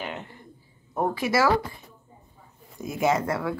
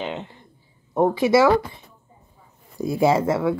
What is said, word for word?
Okie doke. So you guys have a good